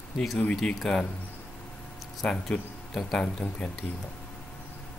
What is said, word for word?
นี่คือวิธีการสร้างจุดต่างๆอยู่ทั้งแผนที่